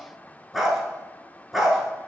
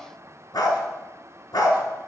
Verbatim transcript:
(no speech)